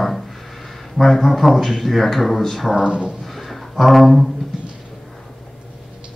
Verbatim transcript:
My apologies, the echo is horrible. Um,